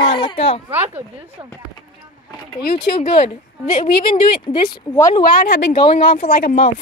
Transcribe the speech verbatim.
Come on, let go. Rocco, do something. You too good. We've been doing this one round have been going on for like a month.